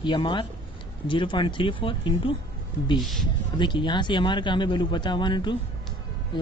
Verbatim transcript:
M R zero point three four into B. अब देखिए यहाँ से एम आर का हमें वैल्यू पता है वन इंटू